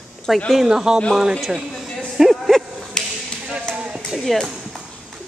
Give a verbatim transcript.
It's like being the hall monitor. Yes.